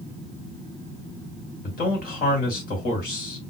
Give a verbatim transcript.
But don't harness the horse.